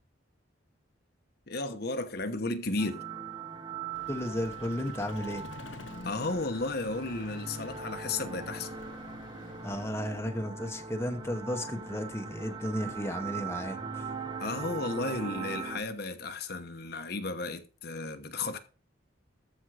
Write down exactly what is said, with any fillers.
ايه اخبارك يا لعيب الفولي الكبير؟ كله زي الفل، انت عامل ايه؟ اهو والله اقول الصلاة على حسك بقت احسن. اه لا يا راجل، ما تقولش كده. انت الباسكت دلوقتي ايه الدنيا فيه؟ عامل ايه معاه؟ اهو والله ال- الحياة بقت احسن، اللعيبة بقت آه، بتاخد